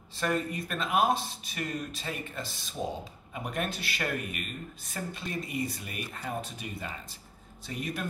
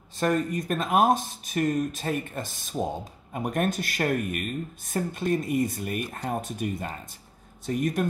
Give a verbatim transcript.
So you've been asked to take a swab, and we're going to show you simply and easily how to do that. So you've been